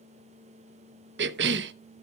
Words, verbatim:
(no speech)